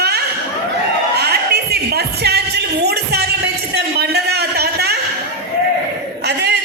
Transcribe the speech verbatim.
RTC bus ఛార్జీలు మూడు సార్లు పెంచితే మండదా తాత? అదే